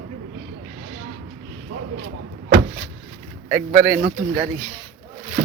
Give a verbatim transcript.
একবারে নতুন গাড়ি।